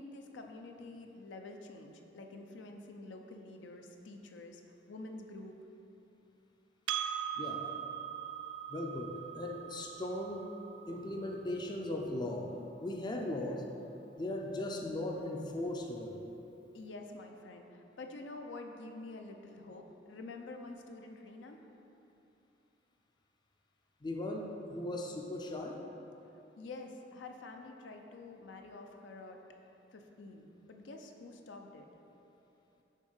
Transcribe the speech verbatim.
this community level change, like influencing local leaders, teachers, women's group. Yeah, well put. And strong implementations of law. We have laws, they are just not enforced well. Yes, my friend. But you know what gave me a little hope? Remember my student Reena? The one who was super shy? Yes, her family tried to marry off her at fifteen. But guess who stopped it?